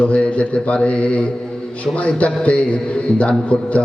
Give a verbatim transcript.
হয়ে যেতে পারে। সময় থাকতে দান করতে